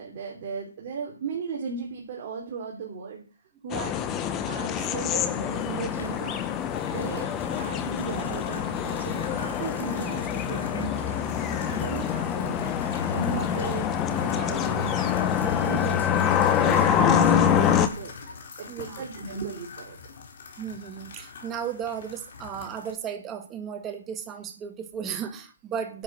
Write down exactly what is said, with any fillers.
There, there, there are many legendary people all throughout the world who are so celebrated worldwide. So I think music music is something that meaningful, that makes us remember you forever. Mhm. Now the other, uh, other side of immortality sounds beautiful, but